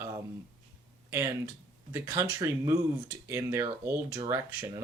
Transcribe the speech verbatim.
um, and the country moved in their old direction. In